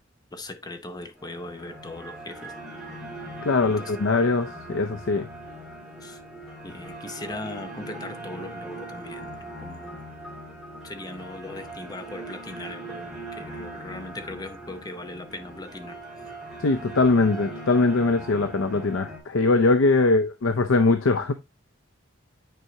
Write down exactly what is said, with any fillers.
los secretos del juego y ver todos los jefes. Claro, los Entonces, escenarios, sí, eso sí. eh, quisiera completar todos los logros también, como serían los, los de Steam para poder platinar el juego, que yo realmente creo que es un juego que vale la pena platinar. Sí, totalmente, totalmente merecido la pena platinar. Te digo yo que me esforcé mucho.